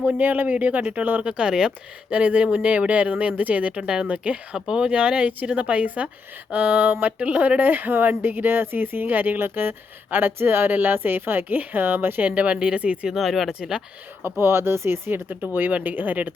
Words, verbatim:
മുന്നേ ഉള്ള വീഡിയോ കണ്ടിട്ടുള്ളവർക്കൊക്കെ അറിയാം ഞാൻ ഇതിന് മുന്നേ എവിടെയായിരുന്നു എന്ത് ചെയ്തിട്ടുണ്ടായിരുന്നൊക്കെ. അപ്പോൾ ഞാൻ അയച്ചിരുന്ന പൈസ മറ്റുള്ളവരുടെ വണ്ടിയുടെ സി സിയും കാര്യങ്ങളൊക്കെ അടച്ച് അവരെല്ലാം സേഫാക്കി. പക്ഷേ എൻ്റെ വണ്ടിയുടെ സി സി ഒന്നും ആരും അടച്ചില്ല. അപ്പോൾ അത് സി സി എടുത്തിട്ട് പോയി വണ്ടിക്കാരെടുത്ത്